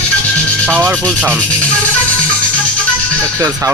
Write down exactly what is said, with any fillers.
powerful sound, sound